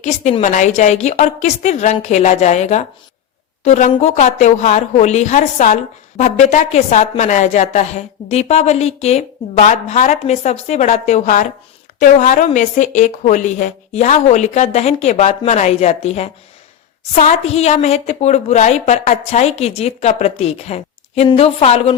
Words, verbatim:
किस दिन मनाई जाएगी और किस दिन रंग खेला जाएगा। तो रंगों का त्योहार होली हर साल भव्यता के साथ मनाया जाता है। दीपावली के बाद भारत में सबसे बड़ा त्योहार त्योहारों में से एक होली है। यह होलिका दहन के बाद मनाई जाती है। साथ ही यह महत्वपूर्ण बुराई पर अच्छाई की जीत का प्रतीक है। हिंदू फाल्गुन